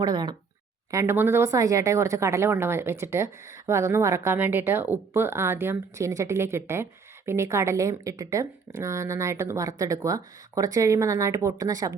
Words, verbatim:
കൂടെ വേണം. രണ്ട് മൂന്ന് ദിവസമായി ചേട്ടായി കുറച്ച് കടല കൊണ്ട് വെച്ചിട്ട്. അപ്പോൾ അതൊന്ന് വറക്കാൻ വേണ്ടിയിട്ട് ഉപ്പ് ആദ്യം ചീനച്ചട്ടിയിലേക്ക് ഇട്ടേ. പിന്നെ ഈ കടലയും ഇട്ടിട്ട് നന്നായിട്ട് വറുത്തെടുക്കുക. കുറച്ച് കഴിയുമ്പോൾ നന്നായിട്ട് പൊട്ടുന്ന ശബ്ദം